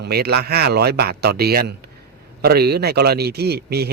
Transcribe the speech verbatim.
เมตรละห้าร้อยบาทต่อเดือนหรือในกรณีที่มี